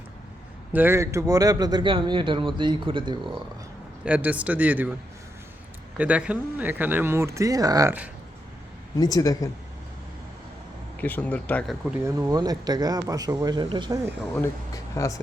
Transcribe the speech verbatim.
যাই হোক, একটু পরে আপনাদেরকে আমি এটার মধ্যে ই করে দেব, অ্যাড্রেসটা দিয়ে দিব। এ দেখেন এখানে মূর্তি, আর নিচে দেখেন কি সুন্দর টাকা কুড়িয়ে নেবেন, এক টাকা পাঁচশো পয়সা টয়সা অনেক আছে।